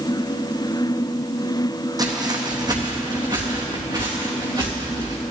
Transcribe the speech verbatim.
(no speech)